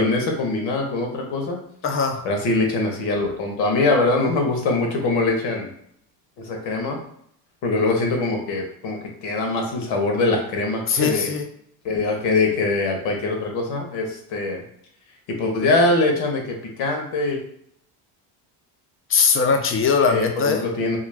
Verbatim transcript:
mayonesa combinada con otra cosa, pero Ajá. así le echan así a lo tonto. A mí la verdad no me gusta mucho cómo le echan esa crema, porque luego siento como que, como que queda más el sabor de la crema que Sí, de, sí. que de, que de, que de cualquier otra cosa. Este, y pues ya le echan de que picante, Suena chido, la que por neta, ejemplo ¿eh? tiene,